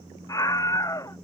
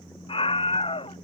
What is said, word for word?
(no speech)